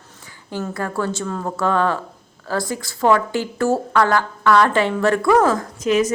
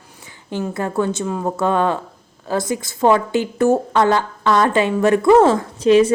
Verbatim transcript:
ఇంకా కొంచెం ఒక సిక్స్ ఫార్టీ టూ అలా ఆ టైం వరకు చేసి